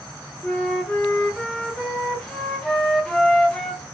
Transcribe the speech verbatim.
(no speech)